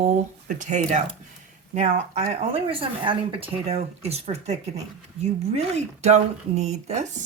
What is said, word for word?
whole potato. Now, I only reason I'm adding potato is for thickening. You really don't need this.